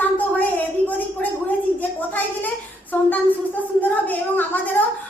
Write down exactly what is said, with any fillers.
শান্ত হয়ে এদিক ওদিক করে ঘুরেছি যে কোথায় গেলে সন্তান সুস্থ সুন্দর হবে এবং আমাদেরও